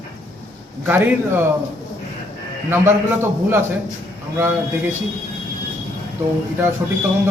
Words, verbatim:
গাড়ির নাম্বারগুলো তো ভুল আছে, আমরা দেখেছি, তো এটা সঠিক তদন্ত